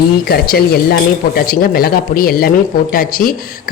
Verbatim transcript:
கரைச்சல் எல்லாமே போட்டாச்சுங்க, மிளகாய் பொடி எல்லாமே போட்டாச்சு.